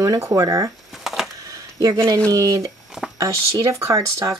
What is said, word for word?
and a quarter. You're going to need a sheet of cardstock